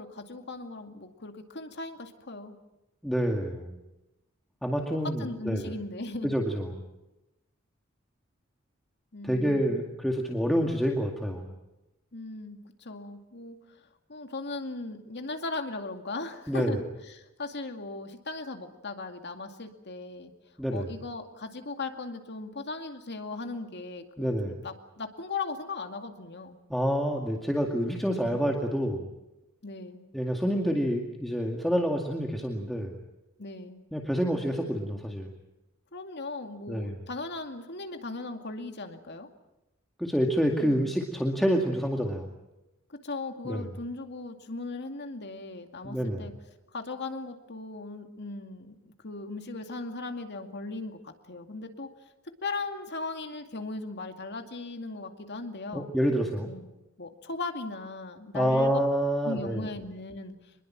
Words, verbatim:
가지고 가는 거랑 뭐 그렇게 큰 차이인가 싶어요. 네. 아마 좀 똑같은 네. 음식인데. 그죠, 그죠. 음. 되게 그래서 좀 어려운 주제인 것 같아요. 음 그쵸. 뭐 어 저는 옛날 사람이라 그런가? 네. 사실 뭐 식당에서 먹다가 이게 남았을 때 "어 네네. 이거 가지고 갈 건데 좀 포장해 주세요." 하는 게 그 네네. 나 나쁜 거라고 생각 안 하거든요. 아 네. 제가 그 음식점에서 알바할 때도 네. 예 그냥 손님들이 이제 싸 달라고 하시는 손님이 계셨는데 네. 그냥 별 생각 없이 했었거든요 사실. 그럼요. 뭐 네. 당연한 손님의 당연한 권리이지 않을까요? 그쵸. 애초에 그 음식 전체를 돈 주고 산 거잖아요. 그쵸. 네. 그거를 돈 주고 주문을 했는데 남았을 때 네네. 가져가는 것도 음 그 음식을 산 사람에 대한 권리인 것 같아요. 근데 또 특별한 상황일 경우에 좀 말이 달라지는 것 같기도 어 한데요. 예를 들어서요? 그 뭐 초밥이나 날 것 같은 아 네. 경우에는